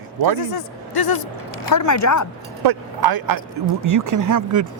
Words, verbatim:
Why do you... This is, this is part of my job. But I, I, you can have good